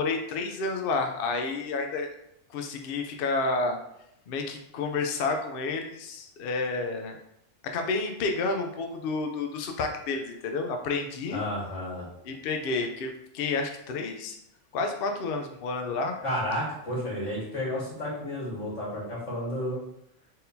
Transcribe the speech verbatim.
Morei três anos lá, aí ainda consegui ficar, meio que conversar com eles, é, acabei pegando um pouco do, do, do sotaque deles, entendeu? Aprendi uh-huh. e peguei, porque fiquei acho que três, quase quatro anos morando lá. Caraca, poxa, aí a gente pegar o sotaque mesmo, voltar pra cá falando